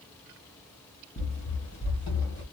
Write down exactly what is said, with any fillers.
(no speech)